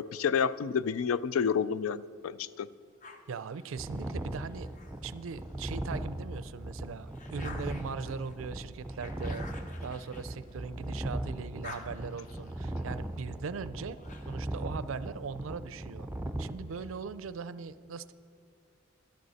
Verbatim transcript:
Bir kere yaptım, bir de bir gün yapınca yoruldum yani ben cidden. Ya abi kesinlikle, bir de hani şimdi şeyi takip edemiyorsun mesela, ürünlerin marjları oluyor şirketlerde, daha sonra sektörün gidişatı ile ilgili haberler olsun. Yani bizden önce sonuçta o haberler onlara düşüyor. Şimdi böyle olunca da hani nasıl